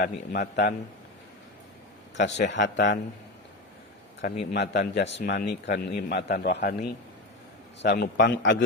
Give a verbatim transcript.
kenikmatan, kesehatan, kenikmatan jasmani, kenikmatan rohani, sareng nupang